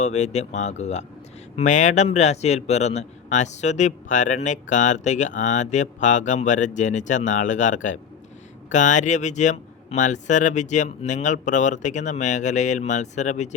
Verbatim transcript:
വേദ്യമാകുക. മേടം രാശിയിൽ പിറന്ന് അശ്വതി ഭരണി കാർത്തിക ആദ്യ ഭാഗം വരെ ജനിച്ച നാളുകാർക്ക് കാര്യവിജയം, മത്സര വിജയം, നിങ്ങൾ പ്രവർത്തിക്കുന്ന മേഖലയിൽ മത്സര വിജയം